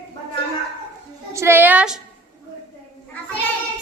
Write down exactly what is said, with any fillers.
Shreyas